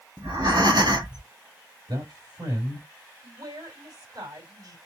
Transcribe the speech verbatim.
That friend. Where in the sky did you